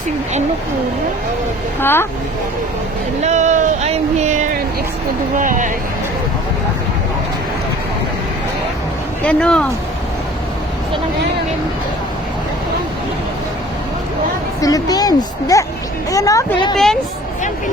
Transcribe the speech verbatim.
Ano po? Ha? Hello, I'm here in Expo Dubai. Yan o. Saan ang Philippines? Philippines? Ayan o, Philippines?